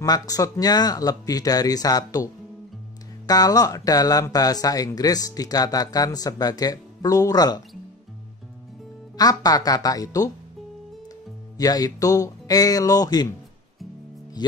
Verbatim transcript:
maksudnya lebih dari satu. Kalau dalam bahasa Inggris dikatakan sebagai plural. Apa kata itu? Yaitu Elohim.